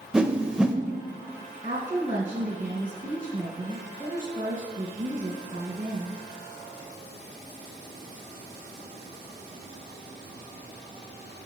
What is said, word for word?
After luncheon began the speech-making, interspersed with music from the band.